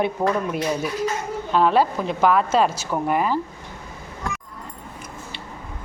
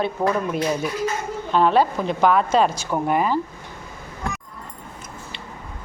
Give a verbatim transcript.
மாதிரி போட முடியாது. அதனால் கொஞ்சம் பார்த்து அரைச்சிக்கோங்க.